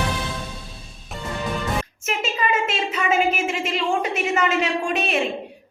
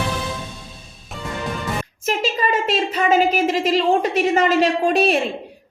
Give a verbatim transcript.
ചെട്ടിക്കാട് തീർത്ഥാടന കേന്ദ്രത്തിൽ ഊട്ടുതിരുനാളിന് കൊടിയേറി.